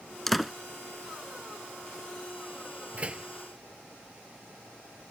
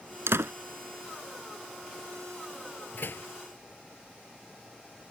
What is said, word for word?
(no speech)